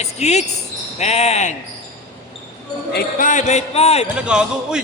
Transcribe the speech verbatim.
Kicks! ten. eight five, eight five. Ano gago? Uy!